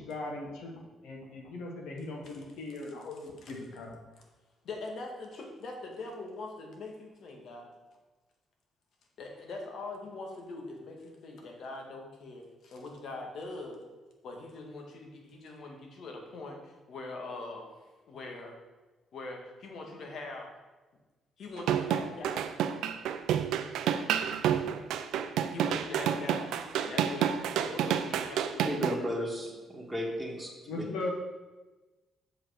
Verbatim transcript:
God ain't true, and, and you know what I'm saying, that he don't really care, and all those different kind of. That, and that's the truth. That's the devil wants to make you think, God. That, that's all he wants to do is make you think that God don't care, and which God does. But he just wants you to get, he just wants to get you at a point where uh where where he wants you to have he wants you to have doubt. He wants you to have doubt. Amen, brothers. Great things.